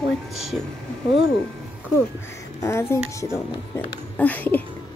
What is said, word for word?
What you? Oh, cool. I think she don't like that.